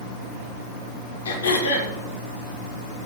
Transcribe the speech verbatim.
(no speech)